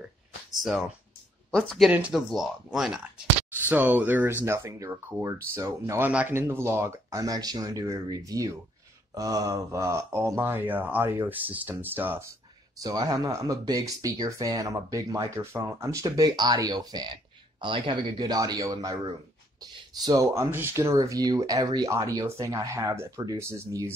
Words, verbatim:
So, let's get into the vlog. Why not? So, there is nothing to record, so no, I'm not going to end the vlog. I'm actually going to do a review of uh, all my uh, audio system stuff. So, I am a, I'm a big speaker fan. I'm a big microphone. I'm just a big audio fan. I like having a good audio in my room. So, I'm just going to review every audio thing I have that produces music.